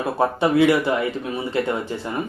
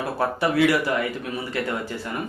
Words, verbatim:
ఒక కొత్త వీడియోతో అయితే మీ ముందుకైతే వచ్చేసాను.